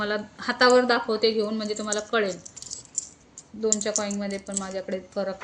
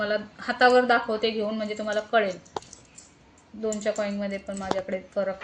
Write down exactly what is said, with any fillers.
मला हातावर दाखवते घेऊन म्हणजे तुम्हाला कळेल दोनच्या कॉईनमध्ये पण माझ्याकडे फरक